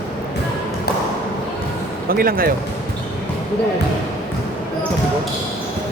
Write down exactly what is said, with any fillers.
Pangilan kayo? Ako daw eh. Ano ka po?